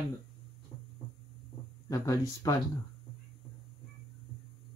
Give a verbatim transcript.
la balise panne.